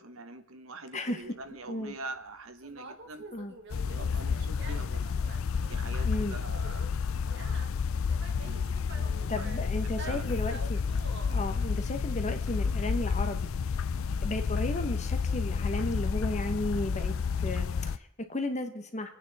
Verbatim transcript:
فاهم، يعني ممكن واحد يكون بيغني إمم. أغنية حزينة جدًا إمم. ويبقى مبسوط بيها برضه، دي حاجات إمم. كده إمم. طب أنت شايف دلوقتي آه، أنت شايف إن دلوقتي إن الأغاني العربي بقت قريبة من الشكل العالمي اللي هو يعني بقت كل الناس بتسمعها؟